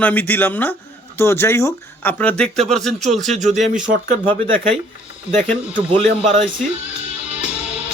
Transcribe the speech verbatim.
আমি দিলাম না। তো যাই হোক, আপনারা দেখতে পাচ্ছেন চলছে। যদি আমি শর্টকাট ভাবে দেখাই, দেখেন একটু ভলিউম বাড়াইছি,